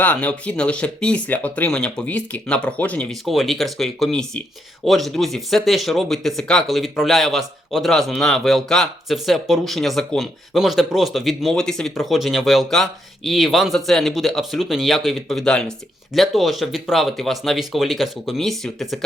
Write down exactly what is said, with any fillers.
та необхідна лише після отримання повістки на проходження військово-лікарської комісії. Отже, друзі, все те, що робить ТЦК, коли відправляє вас одразу на ВЛК, це все порушення закону. Ви можете просто відмовитися від проходження ВЛК, і вам за це не буде абсолютно ніякої відповідальності. Для того, щоб відправити вас на військово-лікарську комісію, ТЦК